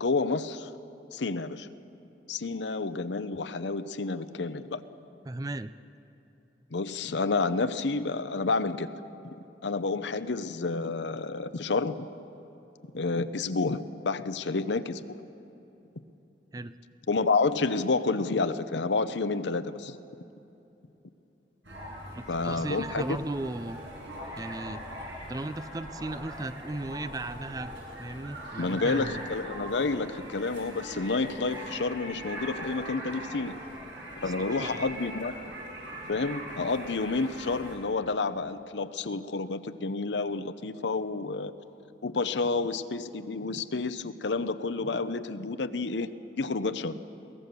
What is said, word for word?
جوه مصر سينا يا باشا. سينا وجمال وحلاوة سينا بالكامل بقى. فهمان. بص انا عن نفسي بقى انا بعمل كده. انا بقوم حاجز آه، في شرم آه، اسبوع، بحجز شاليه هناك اسبوع، حلو. وما بقعدش الاسبوع كله فيه على فكره، انا بقعد فيه يومين ثلاثه بس. اصل يعني بقوم احنا حاجز. برضو يعني طالما انت اخترت سينا قلت هتقوم نويبع دهب، فاهمني ما انا جاي لك في الكلام انا جاي لك في الكلام اهو، بس النايت لايف في شرم مش موجوده في اي مكان تاني في سينا، فانا بروح اقضي هناك، فاهم؟ اقضي يومين في شرم اللي هو دلع بقى الكلابس والخروجات الجميله واللطيفه و... وباشا وسبيس اي بي وسبيس والكلام ده كله بقى، وليتل بودا دي ايه؟ دي خروجات شرم.